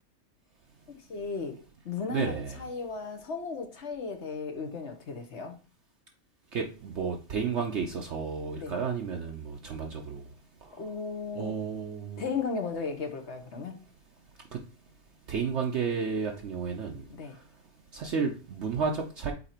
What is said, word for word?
혹시 문화 네네. 차이와 선호도 차이에 대해 의견이 어떻게 되세요? 이게 뭐 대인 관계에 네. 있어서일까요? 아니면은 뭐 전반적으로? 오, 오, 대인관계 먼저 얘기해 볼까요, 그러면? 그 대인 관계 같은 경우에는 네. 사실 문화적 차이